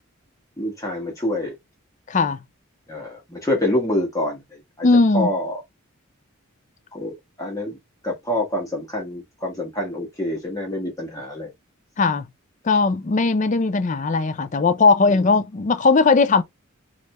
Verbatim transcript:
ลูกชายมาช่วยค่ะเอ่อมาช่วยเป็นลูกมือก่อนอาจจะพ่ออันนั้นกับพ่อความสำคัญความสัมพันธ์โอเคใช่ไหมไม่มีปัญหาอะไรค่ะก็ไม่ไม่ได้มีปัญหาอะไรค่ะแต่ว่าพ่อเขาเองก็เขาไม่ค่อยได้ท